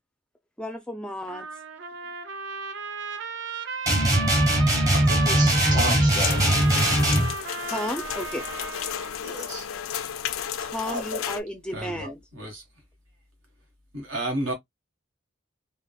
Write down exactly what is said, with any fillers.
Wonderful mods. Tom? Okay. Yes. Tom, you are in demand. Was, I'm not.